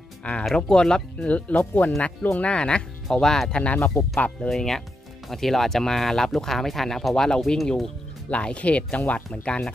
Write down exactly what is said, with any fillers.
อ่ารบกวนรบรบกวนนัดล่วงหน้านะเพราะว่าถ้านัดมาปุบปับเลยอย่างเงี้ยบางทีเราอาจจะมารับลูกค้าไม่ทันนะเพราะว่าเราวิ่งอยู่หลายเขตจังหวัดเหมือนกันนะ